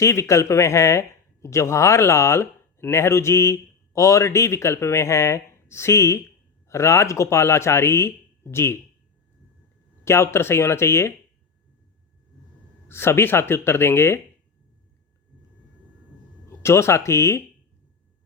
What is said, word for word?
सी विकल्प में हैं जवाहरलाल नेहरू जी और डी विकल्प में हैं सी राजगोपालाचारी जी। क्या उत्तर सही होना चाहिए? सभी साथी उत्तर देंगे। जो साथी